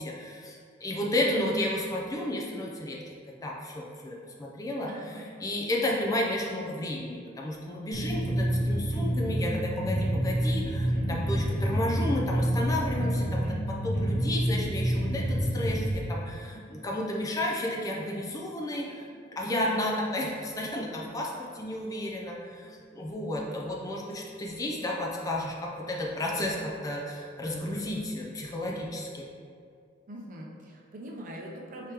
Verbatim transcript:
И вот это, ну вот я его смотрю, мне становится легче. Такая: "Так, всё, всё, я посмотрела". И это отнимает, конечно, много времени, потому что мы бежим куда-то с этими сумками. Я такая: "Погоди, погоди". Там дочку торможу, мы там останавливаемся, там вот этот поток людей, значит, у меня еще вот этот стресс, я там кому-то мешаю, все такие организованные, а я одна такая постоянно там в паспорте не уверена. Вот. Вот, может быть, что-то здесь, да, подскажешь, как вот этот процесс как-то разгрузить, э, психологически. Мгм. Понимаю эту проблему.